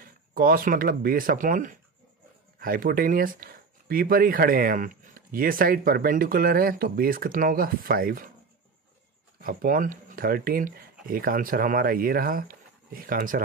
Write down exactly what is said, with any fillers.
Cos मतलब base upon hypotenuse. P पर ही खड़े हैं हम, ये साइड परपेंडिकुलर है तो बेस कितना होगा फाइव अपॉन थर्टीन। एक आंसर हमारा ये रहा, एक आंसर